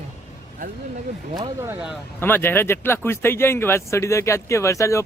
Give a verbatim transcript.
આમાં જરા જેટલા ખુશ થઈ જાય ને કે વાત છોડી દો કે આજ કે વરસાદ